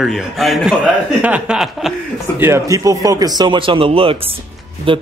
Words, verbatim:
you. I know that. Yeah, people focus so much on the looks